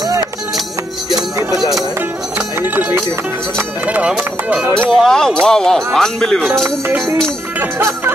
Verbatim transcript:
Wow, wow, wow, unbelievable.